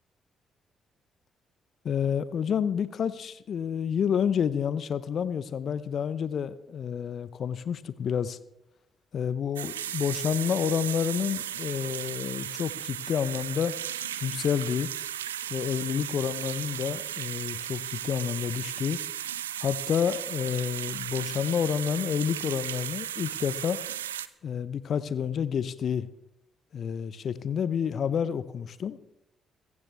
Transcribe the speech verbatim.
Ee, hocam birkaç e, yıl önceydi yanlış hatırlamıyorsam belki daha önce de e, konuşmuştuk biraz. E, bu boşanma oranlarının e, çok ciddi anlamda yükseldiği ve evlilik oranlarının da e, çok ciddi anlamda düştüğü. Hatta e, boşanma oranlarının evlilik oranlarını ilk defa e, birkaç yıl önce geçtiği e, şeklinde bir haber okumuştum.